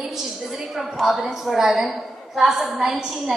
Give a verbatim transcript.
She's visiting from Providence, Rhode Island, class of nineteen ninety.